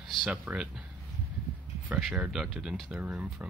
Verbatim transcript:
separate fresh air ducted into their room from